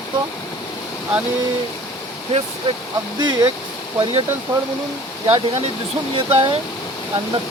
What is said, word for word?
आणि हे एक अगदी एक पर्यटन स्थळ म्हणून या ठिकाणी दिसून येत आहे आणि